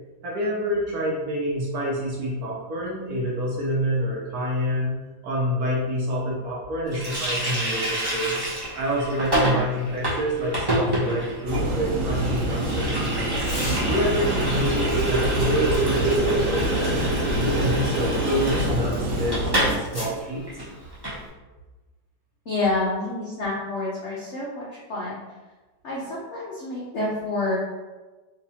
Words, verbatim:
Have you ever tried making spicy sweet popcorn? A little cinnamon or cayenne on lightly salted popcorn is surprisingly delicious. I also like combining textures like salty ripe fruit with crunchy nuts. Do you ever make snack noodles or just enjoy them? The mix of fruits, nuts, dips, and small treats? Yeah, mini snack boards are so much fun. I sometimes make them for